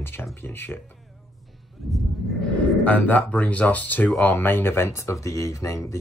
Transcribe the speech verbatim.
Championship. And that brings us to our main event of the evening, the